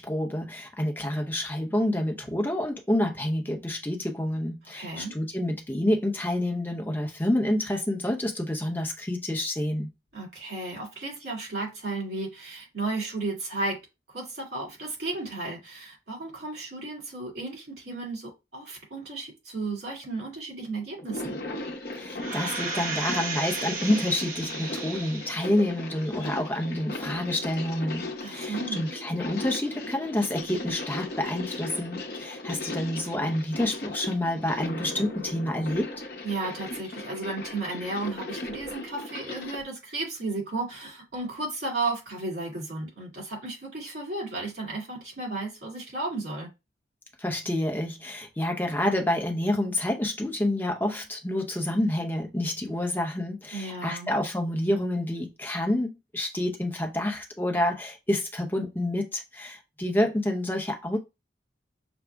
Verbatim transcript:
Stichprobe, eine klare Beschreibung der Methode und unabhängige Bestätigungen. Okay. Studien mit wenigen Teilnehmenden oder Firmeninteressen solltest du besonders kritisch sehen. Okay, oft lese ich auch Schlagzeilen wie neue Studie zeigt, kurz darauf das Gegenteil. Warum kommen Studien zu ähnlichen Themen so oft unterschied zu solchen unterschiedlichen Ergebnissen? Das liegt dann daran meist an unterschiedlichen Methoden, Teilnehmenden oder auch an den Fragestellungen. Ach so. Schon kleine Unterschiede können das Ergebnis stark beeinflussen. Hast du denn so einen Widerspruch schon mal bei einem bestimmten Thema erlebt? Ja, tatsächlich. Also beim Thema Ernährung habe ich gelesen, Kaffee erhöht das Krebsrisiko und kurz darauf, Kaffee sei gesund. Und das hat mich wirklich verwirrt, weil ich dann einfach nicht mehr weiß, was ich glauben soll. Verstehe ich. Ja, gerade bei Ernährung zeigen Studien ja oft nur Zusammenhänge, nicht die Ursachen. Ja. Achte auf Formulierungen wie kann, steht im Verdacht oder ist verbunden mit. Wie wirken denn solche